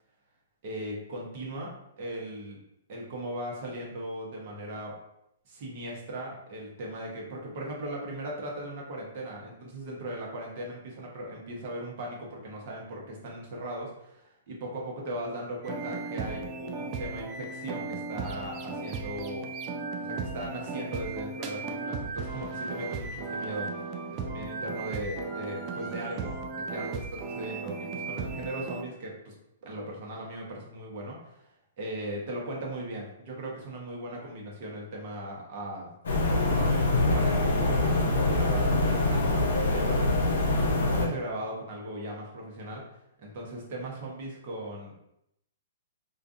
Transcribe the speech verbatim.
eh, continua el, el cómo va saliendo de manera siniestra el tema de que, porque por ejemplo la primera trata de una cuarentena, entonces dentro de la cuarentena empiezan a, empieza a haber un pánico porque no saben por qué están encerrados y poco a poco te vas dando cuenta que hay un tema de infección que está haciendo, o sea, que está naciendo desde dentro de las películas, entonces como que sí te metes mucho este miedo, este miedo interno de, de, pues de algo, de que algo está sucediendo y pues con el género zombies que pues en lo personal a mí me parece muy bueno. Eh, te lo cuenta muy bien. Yo creo que es una muy buena combinación el tema a... grabado con algo ya más profesional. Entonces, temas zombies con